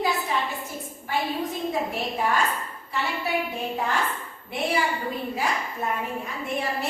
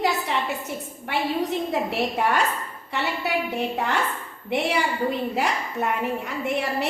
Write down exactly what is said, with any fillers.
The statistics by using the data, collected data, they are doing the planning and they are making